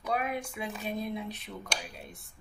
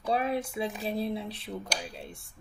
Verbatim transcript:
Of course, lagyan nyo ng sugar, guys.